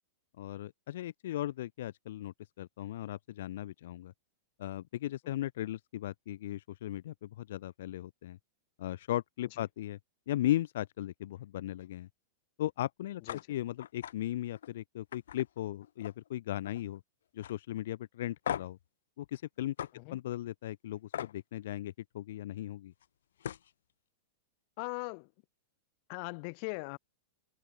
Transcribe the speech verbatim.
और अच्छा एक चीज़ और देखिए आजकल नोटिस करता हूँ मैं और आपसे जानना भी चाहूँगा। अ, देखिए जैसे हमने ट्रेलर्स की बात की कि सोशल मीडिया पे बहुत ज़्यादा फैले होते हैं। अ, शॉर्ट क्लिप जी, आती है या मीम्स आजकल देखिए बहुत बनने लगे हैं। तो आपको नहीं लगता जी, कि जी। ये मतलब एक मीम या फिर एक कोई क्लिप हो या फिर कोई गाना ही हो, जो सोशल मीडिया पे ट्रेंड कर रहा हो, वो किसी फ़िल्म की हुँ, हुँ। किस्मत बदल देता है कि लोग उसको देखने जाएँगे, हिट होगी या नहीं होगी? अ, अ, देखिए